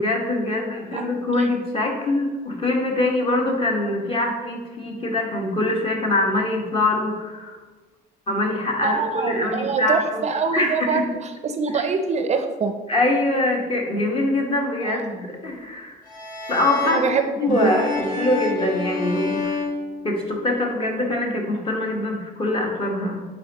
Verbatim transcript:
بجد بجد فيلم كوميدي بشكل، وفيلم تاني برضه كان في عفريت فيه كده، كان كل شوية كان عمال يطلع له، عمال يحقق له كل اه الأمل اه تحفة بتاعته. قوي ده برضه، اسمه طاقية للإخفاء. أيوة ك- جميل جدا بجد. لا هو انا بصراحة بحبه. كان حلو جدا يعني، كانت الشخصية بتاعته بجد فعلا كانت محترمة جدا في كل أفلامها.